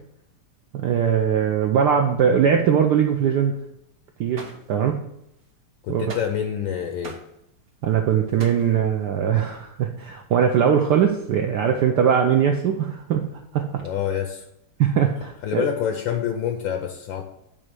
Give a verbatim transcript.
أه بلعب، لعبت برضه ليج اوف ليجند كتير. تمام. كنت انت مين ايه؟ انا كنت من آه، وانا في الاول خالص، يعني عارف انت بقى مين ياسو. اه يس. خلي بالك هو الشامبيون ممتع بس صعب.